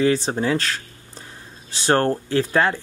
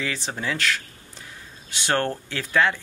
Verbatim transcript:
eighths of an inch. So if that